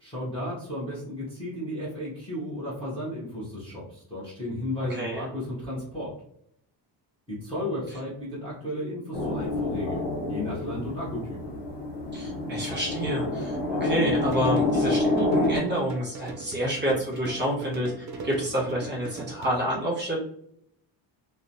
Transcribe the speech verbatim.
Schau dazu am besten gezielt in die F A Q oder Versandinfos des Shops. Dort stehen Hinweise okay. auf Akkus und Transport. Die Zoll-Website bietet aktuelle Infos zu Einfuhrregeln, je nach Land und Akkutyp. Ich verstehe. Okay, aber diese ständigen Änderungen sind halt sehr schwer zu durchschauen, finde ich. Gibt es da vielleicht eine zentrale Anlaufstelle?